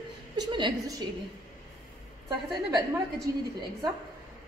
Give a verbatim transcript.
باش ما نعكزوش عليه. صراحه انا بعد مره كتجيني ديك العكزه